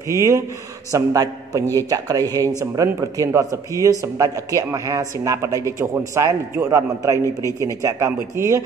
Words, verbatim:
phía sầm đạch bệnh nhiệt chặt cây hình sầm rânประเทศรัฐสภีสำนักอัครมหาเสนาบดีได้โจฮุนไซน์จุดรัฐมนตรีในประเทศในจากกัมพูชี